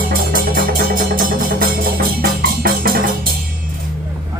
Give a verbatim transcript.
(no speech)